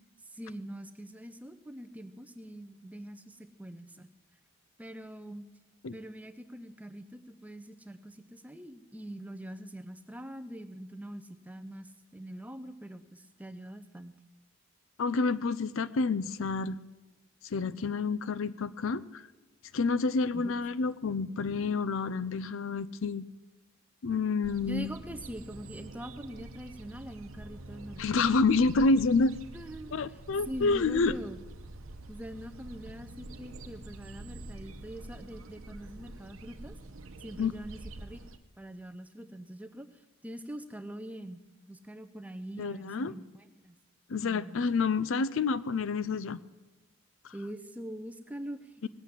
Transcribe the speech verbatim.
Sí, no, es que eso, eso con el tiempo sí deja sus secuelas. ah. Pero, pero mira que con el carrito tú puedes echar cositas ahí y lo llevas así arrastrando y de pronto una bolsita más en el hombro, pero pues te ayuda bastante. Aunque me pusiste a pensar, ¿será que no hay un carrito acá? Es que no sé si alguna vez lo compré o lo habrán dejado aquí. Yo Mm, digo que sí, como que en toda familia tradicional hay un carrito de en toda mercado. familia tradicional. Sí, digo yo. O sea, en una familia así que, que pues haga mercadito y eso, de, de cuando hacen mercado de frutas, siempre llevan ese carrito para llevar las frutas. Entonces yo creo, tienes que buscarlo bien, búscalo por ahí, a ver si ¿Será? lo encuentras. ¿Será? Ah, no, ¿sabes qué? Me voy a poner en esas ya. Eso, búscalo.